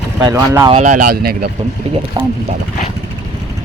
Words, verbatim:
पहिलवान लावायला आला अजून एकदा फोन कुठे गेला काय म्हणतो बाबा.